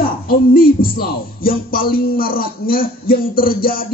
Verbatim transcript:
Omnibus Law yang paling maraknya yang terjadi